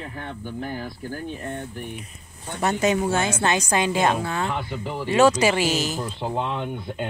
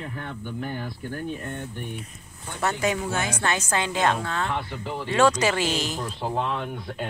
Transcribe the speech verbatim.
Bantay mo guys, na-assign diha nga lottery.